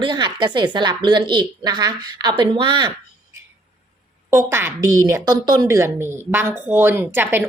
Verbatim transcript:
พฤหัสเกษตรสลับเรือนอีกนะคะเอาเป็นว่าโอกาสดีเนี่ยต้นต้นเดือนนี้บางคนจะเป็น